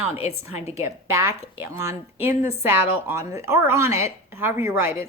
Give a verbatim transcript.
It's time to get back on in the saddle on the, or on it, however you ride it.